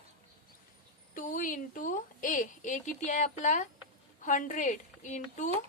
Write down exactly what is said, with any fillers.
two into ए ए किती आहे आपला हंड्रेड इंटू